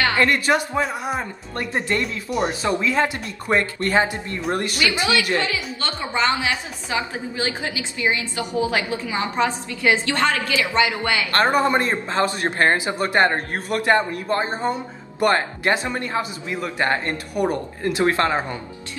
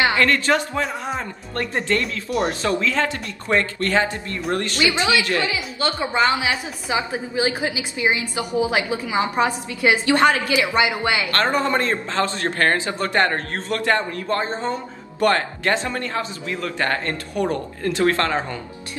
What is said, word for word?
And it just went on like the day before. So we had to be quick. We had to be really strategic. We really couldn't look around. That's what sucked. Like we really couldn't experience the whole like looking around process because you had to get it right away. I don't know how many houses your parents have looked at or you've looked at when you bought your home, but guess how many houses we looked at in total until we found our home? Two.